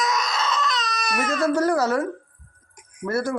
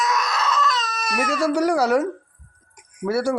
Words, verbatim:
मी देतो पिल्लू घालून, मी देतो